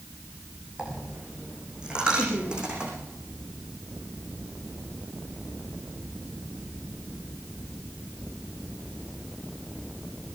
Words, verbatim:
(no speech)